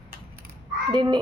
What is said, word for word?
దీన్ని